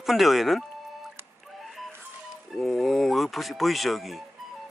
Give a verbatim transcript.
예쁜데요 얘는? 오 여기 보시, 보이시죠 여기